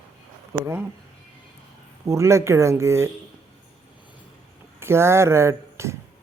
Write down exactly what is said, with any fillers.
அப்புறம் உருளைக்கிழங்கு, கேரட்,